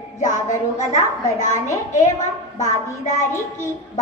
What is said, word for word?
जागरूकता बढ़ाने एवं भागीदारी की